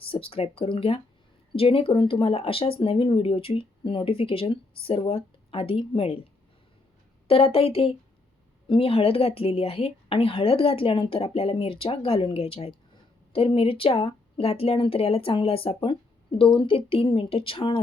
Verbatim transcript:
Subscribe करून घ्या, जेणेकरून तुम्हाला अशाच नवीन व्हिडिओची नोटिफिकेशन सर्वात आधी मिळेल. तर आता इथे मी हळद घातलेली आहे आणि हळद घातल्यानंतर आपल्याला मिरच्या घालून घ्यायच्या आहेत. तर मिरच्या घातल्यानंतर याला चांगलं असं आपण दोन ते तीन मिनटं छान